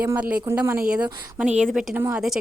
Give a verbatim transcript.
మరి లేకుండా మనం ఏదో మనం ఏది పెట్టినామో అదే